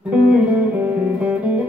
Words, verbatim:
(no speech)